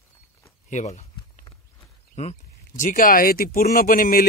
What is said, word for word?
हे बघा, जी काय आहे ती पूर्णपणे मेली.